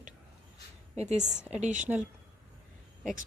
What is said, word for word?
with this additional extra